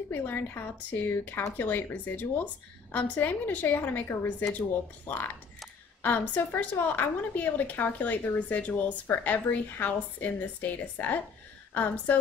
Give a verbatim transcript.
We learned how to calculate residuals. Um, today I'm going to show you how to make a residual plot. Um, so first of all, I want to be able to calculate the residuals for every house in this data set. Um, so